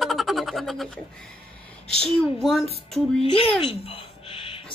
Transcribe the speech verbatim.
She wants to live.